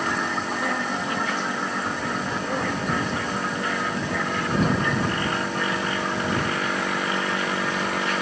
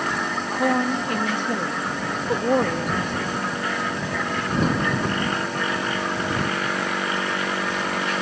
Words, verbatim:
Corn in the Hood for Warriors.